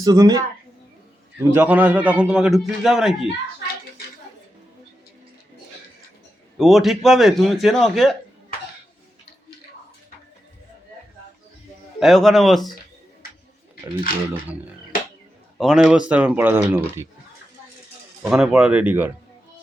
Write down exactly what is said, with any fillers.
তুমি তুমি যখন আসবে তখন তোমাকে ঢুকতে দিতে হবে নাকি? ও ঠিক পাবে, তুমি চেনো ওকে? এই ওখানে বস, ওখানে ওখানে বসতে হবে, পড়া ধরে নেবো। ঠিক ওখানে পড়া রেডি কর।